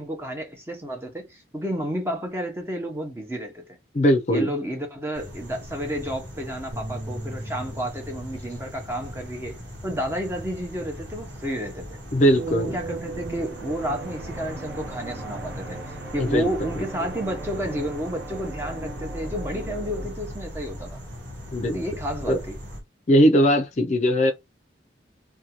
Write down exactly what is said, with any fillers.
उनको कहानियाँ इसलिए सुनाते थे क्योंकि मम्मी पापा क्या रहते थे, ये लोग बहुत बिजी रहते थे। बिल्कुल। ये लोग इधर उधर सवेरे जॉब पे जाना पापा को, फिर शाम को आते थे, मम्मी दिन भर का काम कर रही है, तो दादाजी दादी जी जो रहते थे वो फ्री रहते थे। बिल्कुल। तो क्या करते थे कि वो रात में इसी कारण से उनको कहानियां सुना पाते थे कि वो उनके साथ ही बच्चों का जीवन, वो बच्चों को ध्यान रखते थे। जो बड़ी फैमिली होती थी उसमें ऐसा ही होता था, तो ये खास बात थी। यही तो बात थी कि जो है